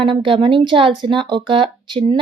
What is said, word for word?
మనం గమనించాల్సిన ఒక చిన్న